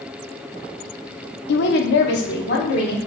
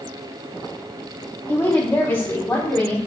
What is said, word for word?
He waited nervously, wondering if